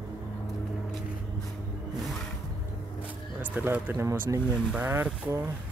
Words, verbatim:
A este lado tenemos niño en barco.